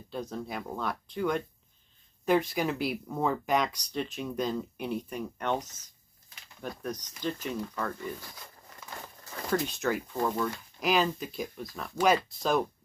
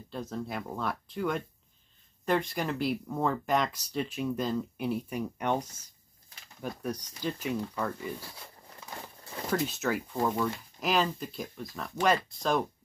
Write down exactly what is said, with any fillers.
It doesn't have a lot to it. There's going to be more back stitching than anything else, but the stitching part is pretty straightforward, and the kit was not wet, so